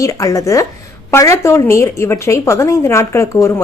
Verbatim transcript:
நீர் அல்லது பழத்தோல் நீர் இவற்றை பதினைந்து நாட்களுக்கு ஒரு